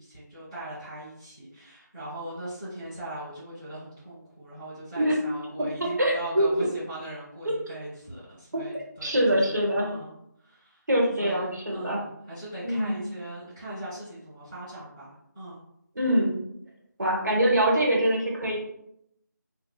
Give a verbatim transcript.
行就带了他一起，然后那四天下来我就会觉得很痛苦，然后我就在想我一定不要跟不喜欢的人过一辈子，所以对，是的，就是是的，嗯，就是这样，所以是的，嗯，还是得看一嗯些看一下事情怎么发展吧，嗯。嗯，哇，感觉聊这个真的是可以